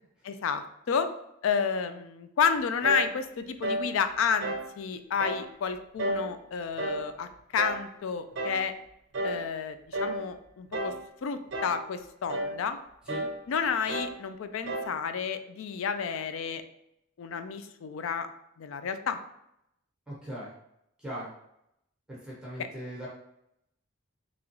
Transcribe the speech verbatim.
Esatto. Uhm, quando non hai questo tipo di guida, anzi hai qualcuno, uhm, accanto che, uhm, diciamo un poco sfrutta quest'onda, Sì. non hai non puoi pensare di avere una misura della realtà. Okay, chiaro. Che Perfettamente d'ac